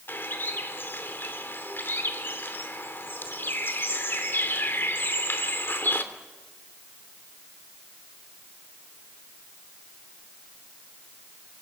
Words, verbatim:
(no speech)